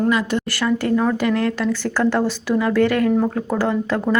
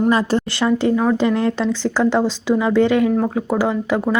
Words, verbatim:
ರಂಗನಾಥ್ ಶಾಂತಿ ನೋಡ್ದೇನೆ ತನಗೆ ಸಿಕ್ಕಂತ ವಸ್ತುನ ಬೇರೆ ಹೆಣ್ಮಕ್ಳು ಕೊಡೋ ಅಂತ ಗುಣ